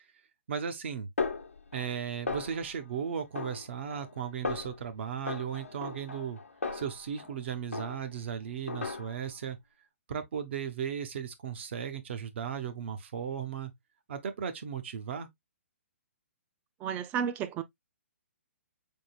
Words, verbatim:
Mas assim, eh, você já chegou a conversar com alguém do seu trabalho ou então alguém do seu círculo de amizades ali na Suécia, para poder ver se eles conseguem te ajudar de alguma forma, até para te motivar? Olha, sabe o que acon